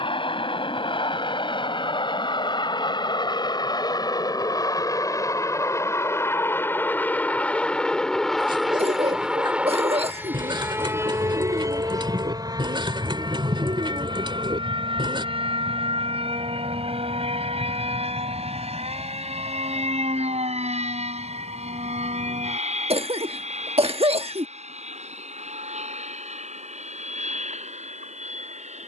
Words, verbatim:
(no speech)